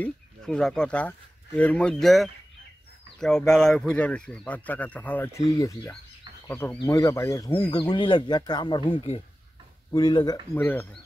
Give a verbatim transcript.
সোজা কথা এর মধ্যে কেউ বেলায় ফুজা রয়েছে বাচ্চা কাচ্চা ফালা ঠিক গেছি গা কত মরে ভাই হুমকে গুলি লাগে একটা আমার হুমকে গুলি লাগে মরে গেছে।